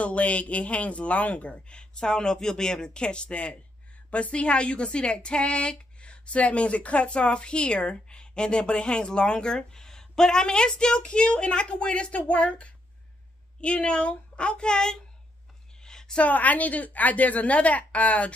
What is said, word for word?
leg, it hangs longer. So I don't know if you'll be able to catch that. But see how you can see that tag? So that means it cuts off here, and then but it hangs longer. But I mean, it's still cute, and I can wear this to work. You know, okay. So I need to. I, there's another uh,